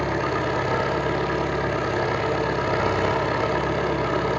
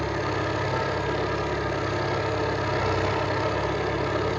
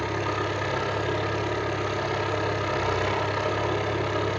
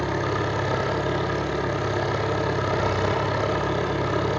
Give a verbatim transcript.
(no speech)